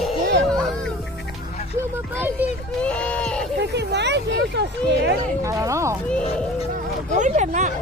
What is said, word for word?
Cuba biting me. Why are you so scared? I don't know. Believe it or not.